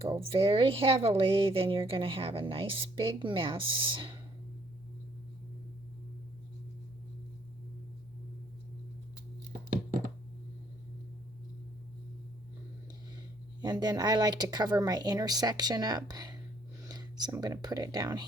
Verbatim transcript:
go very heavily, then you're going to have a nice big mess. And then I like to cover my inner section up. So I'm going to put it down